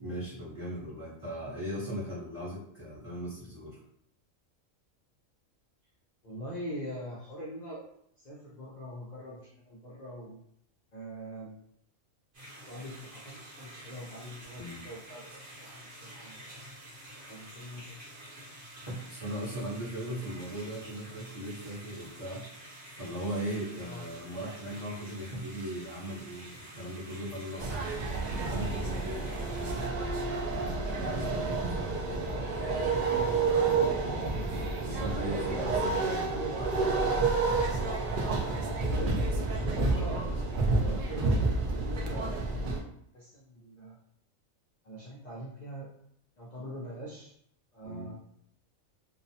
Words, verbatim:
ماشي، طب جامد والله. انت ايه اصلا اللي كان اللي عاوزك تمام مصر تزور؟ والله آه، حوار ان انا اسافر بره واجرب اشتغل بره و آه، واتعلم ثقافات مختلفه كده واتعلم لغات جديده وبتاع. ده الصراحه نفسي اعمله، كان حلم من زمان. بس انا اصلا عندي خبره في الموضوع ده عشان انا كنت كليه سافر وبتاع. فاللي هو ايه، اه آه، لما راح هناك بقى كنت بيحكي لي عمل ايه الكلام ده كله، فانا اللي هو السؤال ده ايه فيه اصلا. بس ال- علشان التعليم فيها يعتبر ببلاش. ف- امم